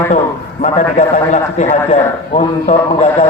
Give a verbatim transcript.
Maka dikatakan Siti Hajar untuk menggagal